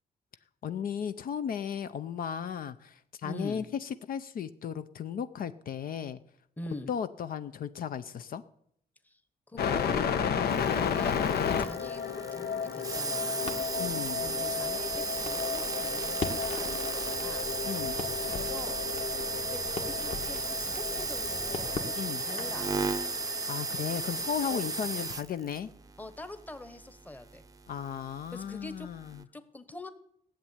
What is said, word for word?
언니, 처음에 엄마 장애인 음, 택시 탈 수 있도록 등록할 때 음. 어떠어떠한 절차가 있었어? 그거 이제 장애인으로 등록이 됐잖아. 음, 그럼 이제 장애인 택시 승용차를 찾아야 되잖아. 음, 그래서 근데 그게 그렇게 획기적으로 음. 달라. 아, 그래. 그럼 서울하고 어, 인천이 좀 다르겠네. 어, 따로따로 했었어야 돼. 그래서 그게 조, 아, 조금 통합